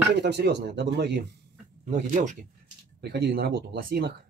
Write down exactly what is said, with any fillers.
Отношения там серьезные, дабы многие, многие девушки приходили на работу в лосинах,